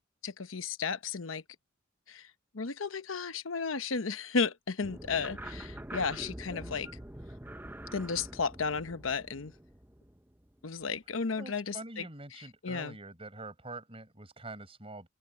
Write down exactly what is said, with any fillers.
took a few steps and, like, we're like, "Oh my gosh, oh my gosh," and and, uh, yeah, she kind of, like, then just plopped down on her butt and was like, "Oh no, Well, did it's I just, funny you like" mentioned Yeah. earlier that her apartment was kinda small